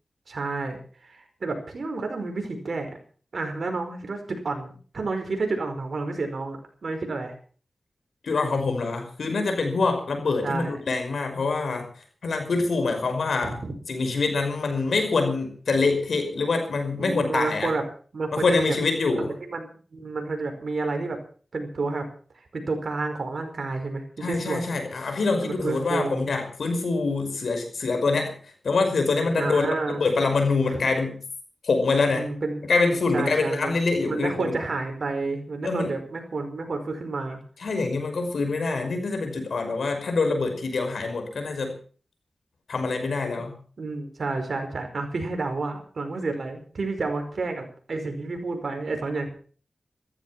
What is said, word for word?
ใช่แต่แบบพี่ว่ามันก็ต้องมีวิธีแก้อ่ะแล้วน้องคิดว่าจุดอ่อนถ้าน้องยังคิดว่าจุดอ่อนของน้องว่าเราไม่เสียน้องอะน้องจะคิดอะไรจุดอ่อนของผมเหรอคือน่าจะเป็นพวกระเบิดใช่ที่มันรุนแรงมากเพราะว่าพลังฟื้นฟูหมายความว่าสิ่งมีชีวิตนั้นมันไม่ควรจะเละเทะหรือว่ามันไม่ควรตายอ่ะมันควรแบบมันมันควรยังมีควรจะมีแบบชีวิตอยู่อะไรที่มันมันควรจะแบบมีอะไรที่แบบเป็นตัวแบบเป็นตัวกลางของร่างกายใช่ไหมไม่ใช่ส่วนใช่ใช่ใช่อ่ะพี่ลองคิดดูสมมติว่าส่วนฟื้นฟูผมอยากฟื้นฟูเสือเสือตัวเนี้ยแต่ว่าเสือตัวเนี้ยมันดัอ่นโดนระเบิดาปรมาณูมันกลายเป็นผงไปแล้วเนี่ยอืมเป็นมันกลายเป็นฝุ่นใช่มันกลายเป็นน้ำใช่ใช่เละๆอยู่พื้นผมมันไม่ควรจะหายไปมันไม่ควรแล้วมัน จะไม่ควรไม่ควรฟื้นขึ้นมาใช่อย่างนี้มันก็ฟื้นไม่ได้นี่น่าจะเป็นจุดอ่อนแบบว่าถ้าโดนระเบิดทีเดียวหายหมดก็น่าจะทำอะไรไม่ได้แล้วอืมใช่ใช่ใช่อ่ะพี่ให้เดาว่าหลังว่าเสียอะไรที่พี่จะเอามาแก้กับไอ้สิ่งที่พี่พูดไปไอ้สองอย่าง